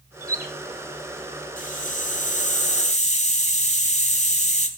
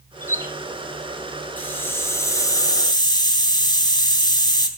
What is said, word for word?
(no speech)